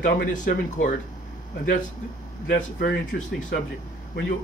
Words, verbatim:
Dominant seven chord, and that's that's a very interesting subject. When you